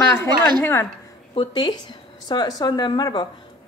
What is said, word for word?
Ah, hang on, hang on. Put this. So, so the marble.